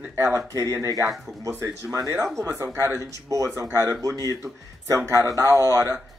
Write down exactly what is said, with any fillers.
ela queria negar que ficou com você de maneira alguma. Você é um cara gente boa, você é um cara bonito, você é um cara da hora,